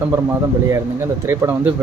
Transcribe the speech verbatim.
September மாதம் வெளியாயிருந்துங்க. அந்த திரைப்படம் வந்து